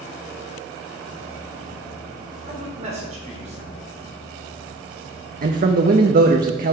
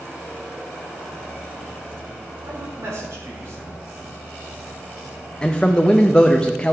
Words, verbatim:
What message do you send? And from the women voters of California.